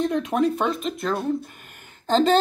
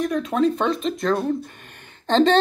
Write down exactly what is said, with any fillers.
The twenty-first of June. And then